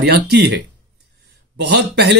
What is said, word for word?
की है। बहुत पहले